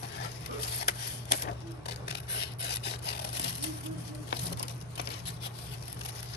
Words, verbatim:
(no speech)